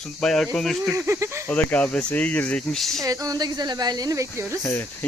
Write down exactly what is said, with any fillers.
Bayağı konuştuk. O da K P S S'ye girecekmiş. Evet, onun da güzel haberlerini bekliyoruz. Evet.